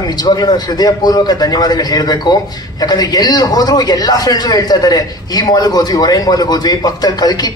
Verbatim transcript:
ನಿಜವಾಗ್ಲೂ ನಾನು ಹೃದಯಪೂರ್ವಕ ಧನ್ಯವಾದಗಳು ಹೇಳ್ಬೇಕು. ಯಾಕಂದ್ರೆ ಎಲ್ಲಿ ಹೋದ್ರು ಎಲ್ಲಾ ಫ್ರೆಂಡ್ಸು ಹೇಳ್ತಾ ಇದ್ದಾರೆ, ಈ ಮಾಲ್ಗೆ ಹೋದ್ವಿ, ಒರೈನ್ ಮಾಲ್ಗೆ ಹೋದ್ವಿ, ಪಕ್ಕದಲ್ಲಿ ಕಲ್ಕಿ